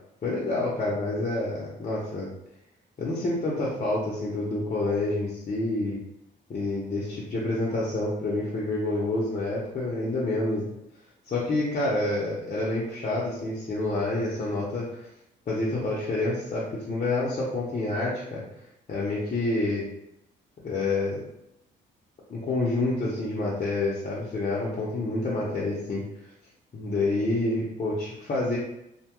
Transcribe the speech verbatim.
Foi legal, cara, mas é. Nossa, eu não sinto tanta falta assim do, do colégio em si e desse tipo de apresentação. Pra mim foi vergonhoso na época, ainda menos. Só que, cara, era bem puxado assim, o ensino lá e essa nota fazia total diferença, sabe? Porque tu não ganhava só ponto em arte, cara. Era meio que um conjunto assim de matérias, sabe? Você ganhava ponto em muita matéria assim. Daí, pô, eu tinha que fazer.